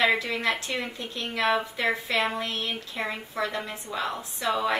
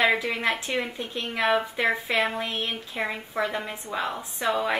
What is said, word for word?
that are doing that too and thinking of their family and caring for them as well. So I